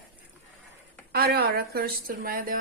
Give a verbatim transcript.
Ara ara karıştırmaya devam